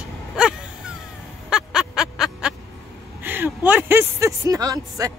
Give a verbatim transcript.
What is this nonsense?